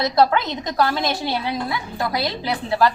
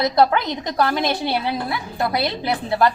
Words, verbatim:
அதுக்கப்புறம் இதுக்கு காம்பினேஷன் என்னன்னா தொகையில் பிளஸ் இந்த